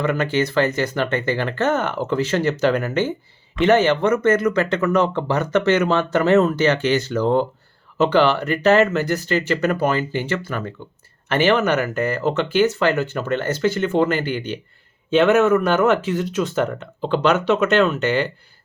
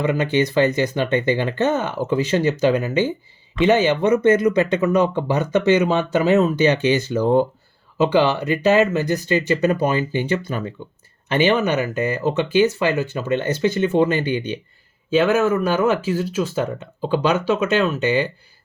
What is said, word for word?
ఎవరన్నా case file చేసినట్టయితే కనుక ఒక విషయం చెప్తా వినండి. ఇలా ఎవరు పేర్లు పెట్టకుండా ఒక భర్త పేరు మాత్రమే ఉంటే ఆ కేసులో ఒక రిటైర్డ్ మెజిస్ట్రేట్ చెప్పిన పాయింట్ నేను చెప్తున్నాను మీకు. అని ఏమన్నారంటే, ఒక కేసు ఫైల్ వచ్చినప్పుడు ఇలా ఎస్పెషల్లీ ఫోర్ నైంటీ ఎయిట్ ఏ ఎవరెవరు ఉన్నారో అక్యూజ్డ్ చూస్తారట. ఒక భర్త ఒకటే ఉంటే